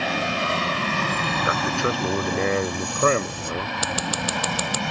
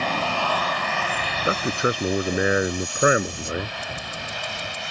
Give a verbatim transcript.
Got the Tesla looking there in the Kramer way.